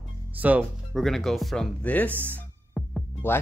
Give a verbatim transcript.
So we're gonna go from this black